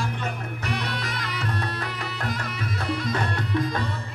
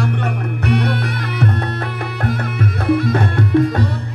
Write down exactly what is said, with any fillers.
(no speech)